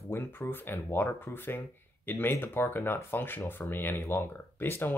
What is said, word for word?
windproof and waterproofing, it made the parka not functional for me any longer. Based on what